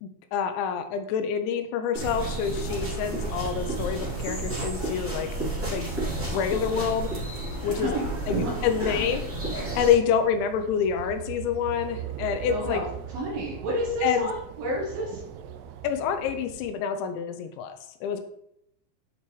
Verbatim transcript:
uh, uh, a good ending for herself, so she sends all the stories of the characters into like like regular world, which is like, and they and they don't remember who they are in season one, and it's oh, like funny. What is this and, on? Where is this? It was on A B C, but now it's on Disney Plus. It was